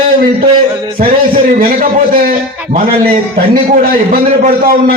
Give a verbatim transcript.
వింటే సరే సరే వినకపోతే మనల్ని తన్ని కూడా ఇబ్బందులు పడుతూ ఉన్నారు.